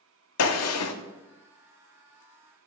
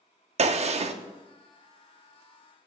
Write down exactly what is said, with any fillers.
(no speech)